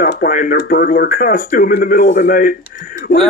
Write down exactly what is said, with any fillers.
stop by in their burglar costume in the middle of the night. What